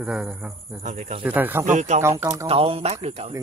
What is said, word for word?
từ từ từ từ từ không không cong cong cong bác được cậu.